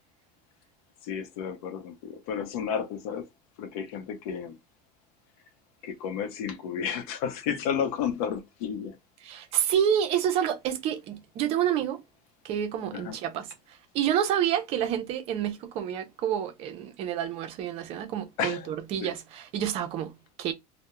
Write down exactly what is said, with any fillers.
Sí, estoy de acuerdo contigo. Pero es un arte, ¿sabes? Porque hay gente que, que come sin cubierto, así solo con tortilla. Sí, eso es algo. Es que yo tengo un amigo que vive como en Ajá. Chiapas. Y yo no sabía que la gente en México comía como en, en el almuerzo y en la cena como con tortillas. Sí. Y yo estaba como, ¿qué?